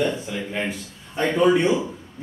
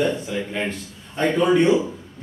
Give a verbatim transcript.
select lines. I told you